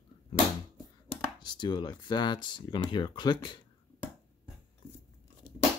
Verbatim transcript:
And then just do it like that. You're gonna hear a click.